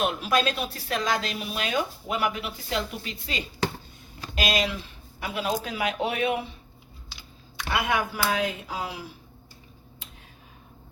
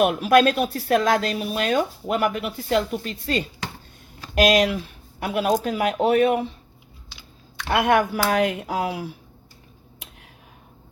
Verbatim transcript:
On va mettre un petit sel là dans mon moyen. Ouais, m'a mettre un petit sel tout petit. And I'm gonna open my oil. I have my um